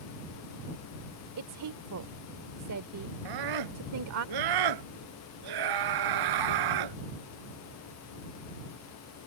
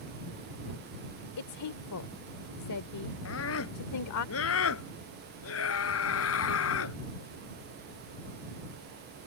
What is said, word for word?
It's hateful, said he, to think I...